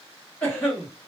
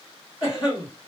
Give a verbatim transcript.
(no speech)